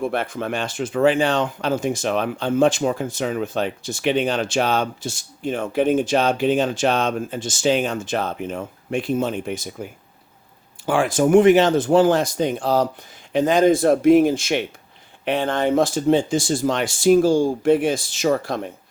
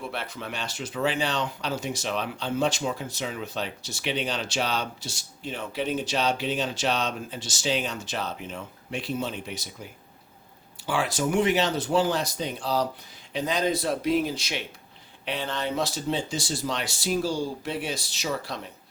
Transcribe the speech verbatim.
go back for my master's, but right now I don't think so. I'm I'm much more concerned with like just getting on a job, just, you know, getting a job, getting on a job and, and just staying on the job, you know, making money basically. All right, so moving on, there's one last thing, um, and that is uh, being in shape. And I must admit, this is my single biggest shortcoming.